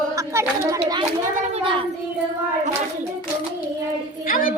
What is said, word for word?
அக்கா